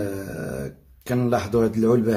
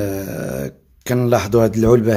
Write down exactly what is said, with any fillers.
كنلاحظوا هذه العلبة